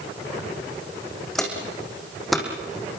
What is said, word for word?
(no speech)